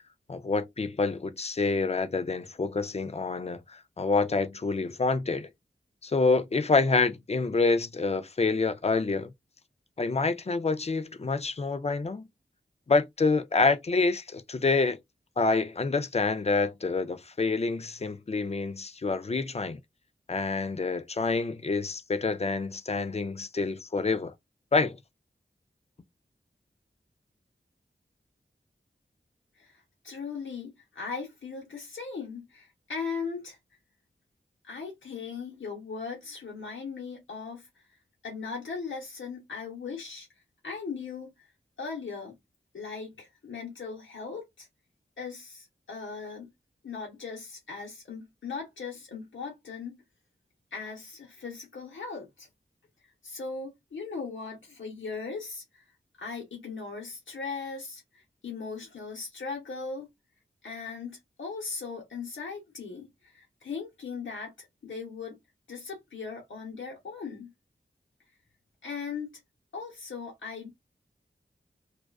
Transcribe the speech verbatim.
of what people would say rather than focusing on uh, uh, what I truly wanted. So, if I had embraced uh, failure earlier, I might have achieved much more by now. But uh, at least today, I understand that uh, the failing simply means you are retrying, and uh, trying is better than standing still forever. Right? Truly, I feel the same. And I think your words remind me of another lesson I wish I knew earlier, like mental health is uh, not just as not just important as physical health. So, you know what, for years I ignored stress, emotional struggle, and also anxiety, thinking that they would disappear on their own. And also, I